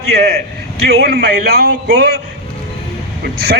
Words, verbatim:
की है कि उन महिलाओं को